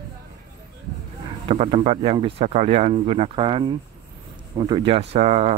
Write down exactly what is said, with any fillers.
tempat-tempat yang bisa kalian gunakan untuk jasa